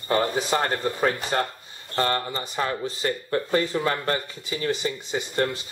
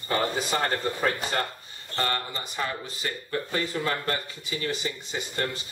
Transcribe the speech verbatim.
well, at the side of the printer, uh, and that's how it will sit. But please remember, continuous ink systems